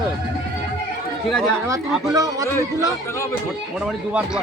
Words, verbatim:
ঠিক আছে মোটামুটি দুবার দুবার